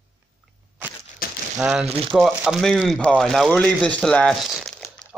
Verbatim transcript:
And we've got a moon pie. Now we'll leave this to last.